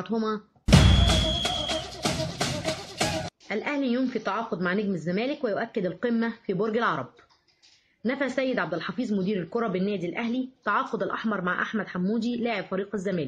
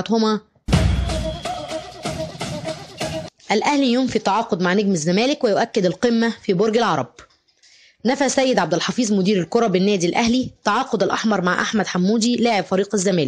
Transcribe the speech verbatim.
هما الأهلي ينفي التعاقد مع نجم الزمالك ويؤكد القمة في برج العرب. نفى سيد عبد الحفيظ مدير الكرة بالنادي الأهلي تعاقد الأحمر مع أحمد حمودي لاعب فريق الزمالك.